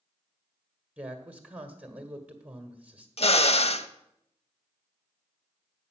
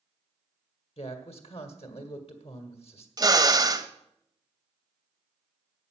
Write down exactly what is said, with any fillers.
Jack was constantly looked upon with suspicion.